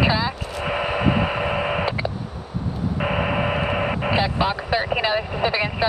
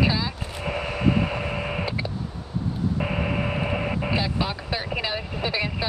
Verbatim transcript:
Track. Check box thirteen, other specific instructions.